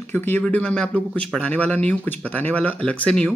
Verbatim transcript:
क्योंकि ये वीडियो में मैं आप लोगों को कुछ पढ़ाने वाला नहीं हूँ, कुछ बताने वाला अलग से नहीं हूँ।